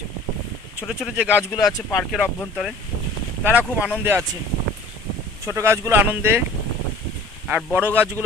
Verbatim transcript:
ছোট ছোট যে গাছগুলো আছে পার্কের অভ্যন্তরে তারা খুব আনন্দে আছে। ছোট গাছগুলো আনন্দে আর বড় গাছগুলো